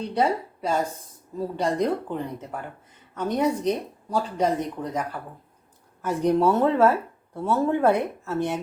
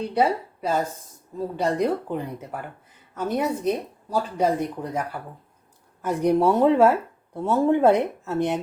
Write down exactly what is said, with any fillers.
ডাল প্লাস মুগ ডাল দিয়েও করে নিতে পারো। আমি আজকে মটর ডাল দিয়ে করে দেখাবো। আজকে মঙ্গলবার, তো মঙ্গলবারে আমি এক